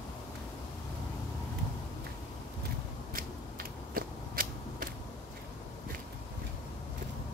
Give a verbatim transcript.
(no speech)